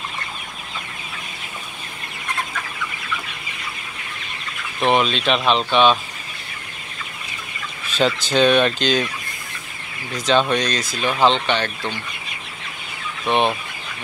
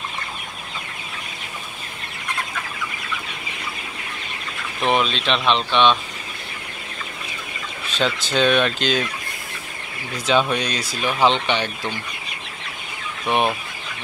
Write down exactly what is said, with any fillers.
তো লিটার হালকা স্বেচ্ছে আর কি ভেজা হয়ে গেছিল, হালকা একদম। তো